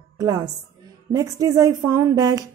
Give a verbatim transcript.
class. Next is I found that